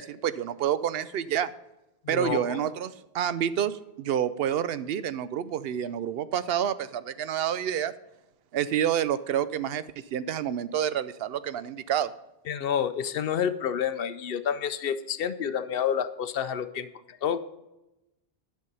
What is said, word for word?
decir, pues yo no puedo con eso y ya. Pero no. yo en otros ámbitos, yo puedo rendir en los grupos. Y en los grupos pasados, a pesar de que no he dado ideas, he sido de los, creo que, más eficientes al momento de realizar lo que me han indicado. No, ese no es el problema. Y yo también soy eficiente, yo también hago las cosas a los tiempos que toco.